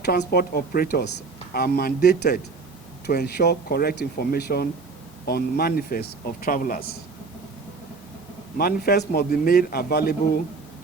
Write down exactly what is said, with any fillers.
transport operators are mandated to ensure correct information on manifests of travelers. Manifests must be made available